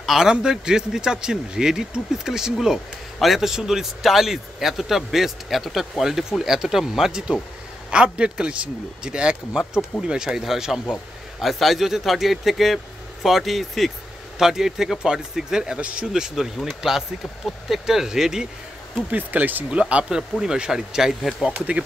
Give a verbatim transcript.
আরামদায়ক ড্রেস নিতে চাচ্ছেন, রেডি টু পিস কালেকশনগুলো আর এত সুন্দর স্টাইলিশ, এতটা বেস্ট, এতটা কোয়ালিটিফুল, এতটা মার্জিত আপডেট কালেকশনগুলো যেটা একমাত্র পূর্ণিমার শাড়ি ধারা সম্ভব। আর সাইজ হচ্ছে থার্টি এইট থেকে ফর্টি সিক্স থার্টি এইট থেকে ফর্টি সিক্সের এত সুন্দর সুন্দর ইউনিক ক্লাসিক প্রত্যেকটা রেডি টু পিস কালেকশনগুলো আপনারা পূর্ণিমার শাড়ি জাহিদ ভাইয়ের পক্ষ থেকে